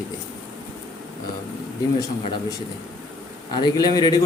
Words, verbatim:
দেয়, ডিমের সংখ্যাটা বেশি দেয়। আর এগুলি আমি রেডি